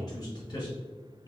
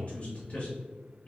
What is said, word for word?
to statistics.